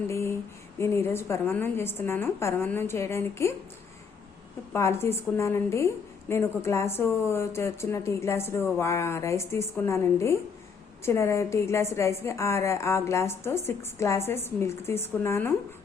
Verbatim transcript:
నేను ఈరోజు పరమాన్నం చేస్తున్నాను. పరమాన్నం చేయడానికి పాలు తీసుకున్నానండి. నేను ఒక గ్లాసు చిన్న టీ గ్లాసులు రైస్ తీసుకున్నానండి. చిన్న టీ గ్లాసు రైస్కి ఆ ఆ గ్లాస్తో సిక్స్ గ్లాసెస్ మిల్క్ తీసుకున్నాను.